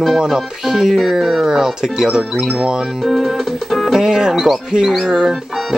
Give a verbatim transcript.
one up here. I'll take the other green one and go up here.